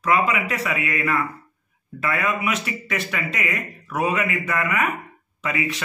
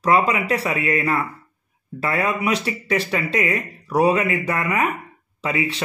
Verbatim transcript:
Proper అంటే సరి అయిన, డయాగ్నోస్టిక్ టెస్ట్ అంటే రోగ నిర్ధారణ పరీక్ష.